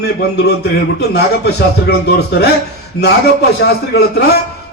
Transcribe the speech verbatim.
ಬಂದರು ಅಂತ ಹೇಳ್ಬಿಟ್ಟು ನಾಗಪ್ಪ ಶಾಸ್ತ್ರಿಗಳನ್ನು ತೋರಿಸ್ತಾರೆ. ನಾಗಪ್ಪ ಶಾಸ್ತ್ರಿಗಳ ಹತ್ರ